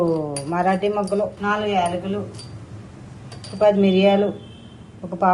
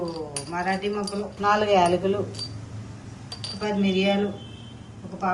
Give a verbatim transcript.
మరాఠీ మొగ్గలు, నాలుగు యాలకులు, పది మిరియాలు, ఒక